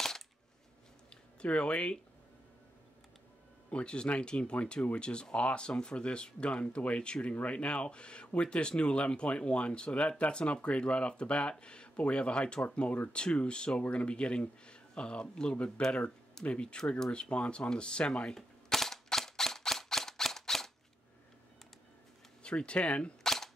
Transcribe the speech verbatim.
three oh eight, which is nineteen point two, which is awesome for this gun, the way it's shooting right now, with this new eleven point one. So that, that's an upgrade right off the bat. But we have a high torque motor too, so we're going to be getting uh, a little bit better, maybe trigger response on the semi. three ten.